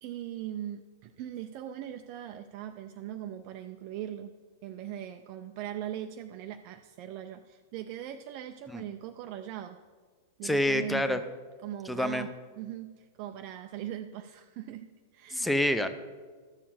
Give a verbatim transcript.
Y mm, está bueno, yo estaba, estaba pensando como para incluirlo, en vez de comprar la leche, ponerla a hacerla yo. De que de hecho la he hecho con Mm. el coco rallado Sí, claro, directamente, como yo también. para, ujú, como para salir del paso. Sí,